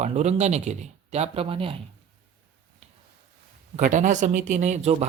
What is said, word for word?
पांडुरंगाने केली त्याप्रमाणे आहे. घटना समितीने जो